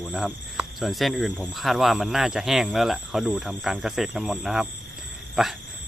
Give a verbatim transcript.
นะครับส่วนเส้นอื่นผมคาดว่ามันน่าจะแห้งแล้วแหละเขาดูทำการเกษตรกันหมดนะครับไป